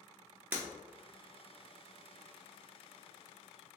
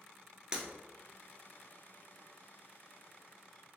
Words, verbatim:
(no speech)